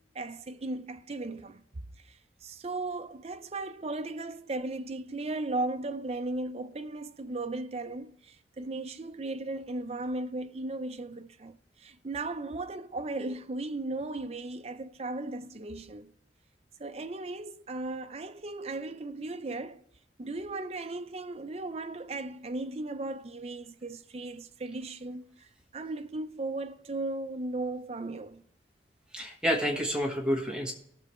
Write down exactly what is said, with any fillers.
as inactive income. So that's why with political stability, clear long-term planning and openness to global talent, the nation created an environment where innovation could thrive. Now more than oil, we know U A E as a travel destination. So anyways, uh, I think I will conclude here. Do you want to anything do you want to add anything about U A E's history, its tradition? I'm looking forward to know from you. Yeah, thank you so much for beautiful insights.